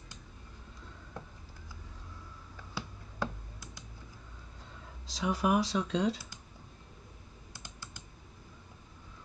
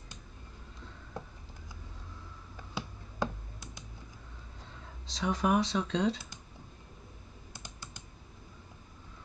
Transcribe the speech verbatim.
So far, so good.